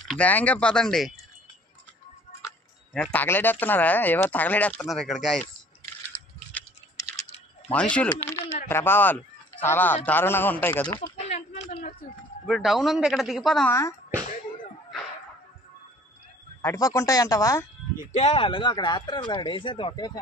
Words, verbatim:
బ్యాంగా పదండి. తగలేడేస్తున్నారా? ఏవో తగలేడేస్తున్నారు ఇక్కడ గాయస్. మనుషులు ప్రభావాలు చాలా దారుణంగా ఉంటాయి కదా. ఇప్పుడు డౌన్ ఉంది, ఇక్కడ దిగిపోదామా? అటుపక్క ఉంటాయి అంటావా?